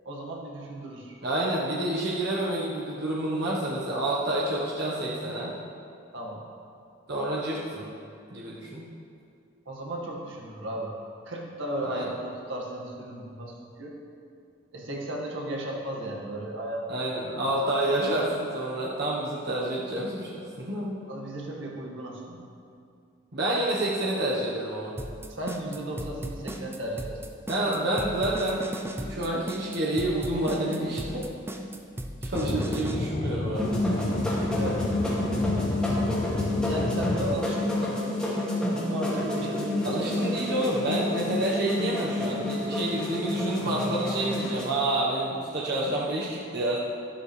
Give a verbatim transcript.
O zaman bir düşündürür. Aynen. Bir de işe girememe gibi bir durumun varsa mesela altı ay çalışacaksın seksene. Tamam. Sonra cırtsın gibi düşün. O zaman çok düşündürür abi. kırk da öyle Aynen. ayağında tutar seni süründürmez çünkü. E seksen de çok yaşatmaz yani böyle bir hayat. Aynen. altı ay yaşarsın sonra tam bizim tercih edeceğimiz bir şey aslında. Bize çok uygun aslında. Ben yine sekseni tercih ederim ama. Sen yüzde doksan sekiz sekseni tercih edersin. Ben, ben zaten şu anki iş gereği uzun vadeli bir işte çalışabileceğimi düşünmüyorum abi. Yani sen de alıştın. Alıştın değil oğlum. Ben mesela şey diyemem şu an. Bir şey girdiğimi düşünüp fazla bir şey diyeceğim. Aa benim usta çalışan bir iş çıktı ya.